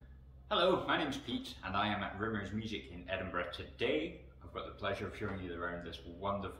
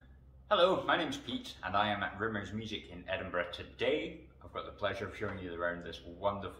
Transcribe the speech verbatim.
Hello, my name's Pete and I am at Rimmers Music in Edinburgh today. I've got the pleasure of showing you around this wonderful